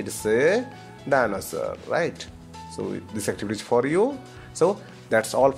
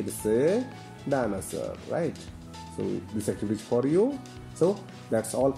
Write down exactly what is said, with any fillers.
It's a dinosaur, right? So this activity is for you. So that's all